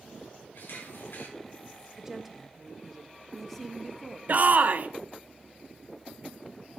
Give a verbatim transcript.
A gentleman, he repeated. You've seen him before. Die!